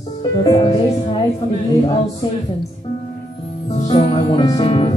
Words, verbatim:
Dat de aanwezigheid van de Heer al zegent. It's a song I want to sing with